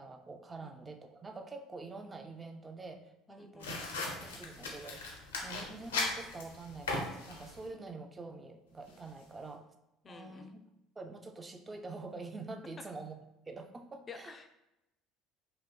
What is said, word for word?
こう絡んでとか、なんか結構いろんなイベントでマリポリしてるんだけど、何に入ってるかわかんないから、なんかそういうのにも興味がいかないから、うん、やっぱりもうちょっと知っといた方がいいなっていつも思うけどいや